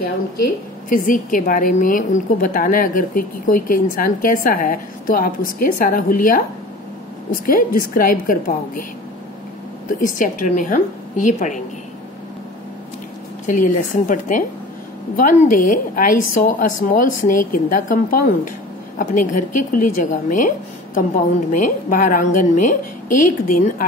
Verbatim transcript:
या उनके फिजिक के बारे में उनको बताना है, अगर कोई कोई के इंसान कैसा है तो आप उसके सारा हुलिया उसके डिस्क्राइब कर पाओगे। तो इस चैप्टर में हम ये पढ़ेंगे। चलिए लेसन पढ़ते हैं। One day I saw a small snake in the compound. अपने घर के खुली जगह में, कंपाउंड में, बाहर आंगन में एक दिन